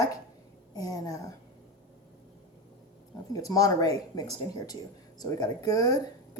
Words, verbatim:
and uh, I think it's Monterey mixed in here too. So we got a good,